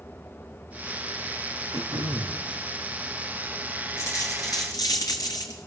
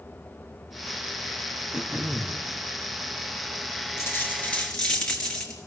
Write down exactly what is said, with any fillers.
(no speech)